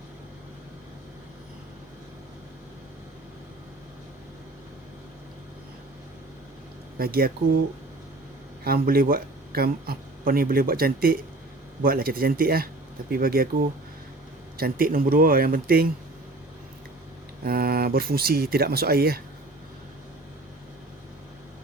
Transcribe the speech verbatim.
Bagi aku, hang boleh buat apa ni, boleh buat cantik, buatlah cantik-cantik lah. Tapi bagi aku, cantik nombor dua. Yang penting uh, berfungsi, tidak masuk air lah.